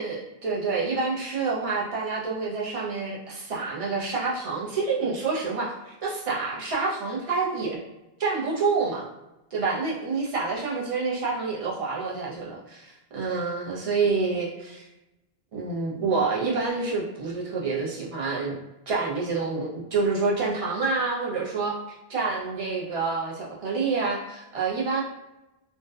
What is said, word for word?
嗯，对对，一般吃的话，大家都会在上面撒那个砂糖。其实你说实话，那撒砂糖它也站不住嘛，对吧？那你撒在上面，其实那砂糖也都滑落下去了。嗯，所以，嗯，我一般是不是特别的喜欢蘸这些东西，就是说蘸糖啊，或者说蘸这个小巧克力啊，呃，一般。